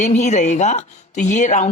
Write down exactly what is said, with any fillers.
Same ही रहेगा। तो ये राउंड